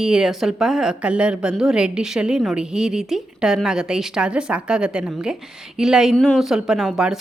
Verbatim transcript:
ಈ ಸ್ವಲ್ಪ ಕಲರ್ ಬಂದು ರೆಡ್ಡಿಶಲ್ಲಿ ನೋಡಿ ಈ ರೀತಿ ಟರ್ನ್ ಆಗುತ್ತೆ. ಇಷ್ಟಾದರೆ ಸಾಕಾಗುತ್ತೆ ನಮಗೆ. ಇಲ್ಲ ಇನ್ನೂ ಸ್ವಲ್ಪ ನಾವು ಬಾಡಿಸ್